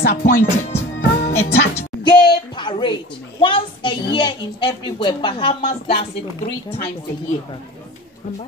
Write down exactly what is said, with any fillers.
appointed. A touch gay parade once a year in everywhere. Bahamas does it three times a year.